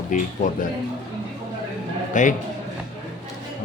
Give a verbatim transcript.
for that. Okay?